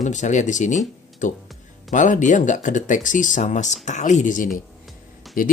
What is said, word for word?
Anda bisa lihat di sini, tuh, malah dia nggak kedeteksi sama sekali di sini. Jadi